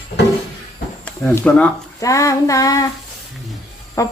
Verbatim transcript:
เออตัวเนาะจ้าคุณตา